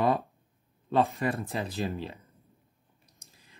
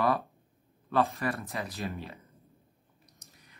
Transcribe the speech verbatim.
لافير نتاع الجميع.